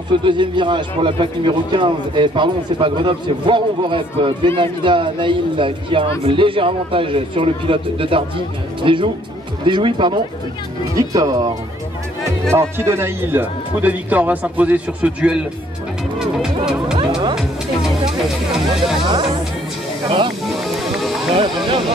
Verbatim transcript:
Le deuxième virage pour la plaque numéro quinze, et pardon, c'est pas Grenoble, c'est Voiron-Vorep. Benamida Naïl qui a un léger avantage sur le pilote de Dardy. Déjou, Déjouis, pardon, Victor. Alors Tido Naïl ou de Victor va s'imposer sur ce duel.